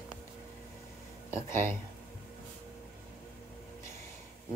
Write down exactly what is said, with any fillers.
Okay.